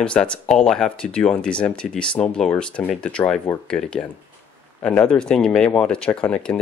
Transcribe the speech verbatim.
That's all I have to do on these M T D snowblowers to make the drive work good again. Another thing you may want to check on a condition